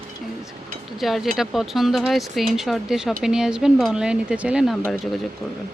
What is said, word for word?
যার যেটা পছন্দ হয় স্ক্রিনশট দিয়ে শপে নিয়ে আসবেন বা অনলাইনে নিতে চাইলে নাম্বারে যোগাযোগ করবেন।